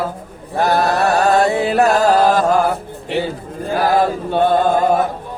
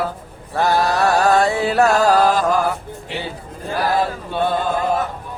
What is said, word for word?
লা ইলাহা ইল্লাল্লাহ